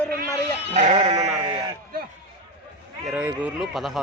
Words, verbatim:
ఇరవై గూర్లు పదహారు